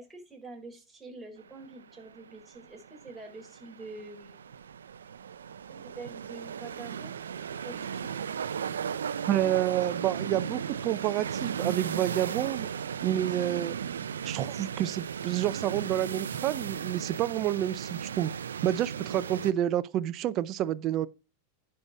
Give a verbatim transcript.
Est-ce que c'est dans le style, j'ai pas envie de dire de bêtises, est-ce que c'est dans le style de peut-être de Vagabond? Pas du tout. Euh, bah, il y a beaucoup de comparatifs avec Vagabond, mais euh, je trouve que c'est genre ça rentre dans la même trame, mais c'est pas vraiment le même style, je trouve. Bah déjà, je peux te raconter le- l'introduction, comme ça, ça va te donner